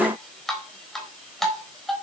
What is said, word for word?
(no speech)